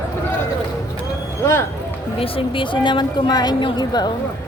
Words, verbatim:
Bising-bising naman kumain yung iba, oh.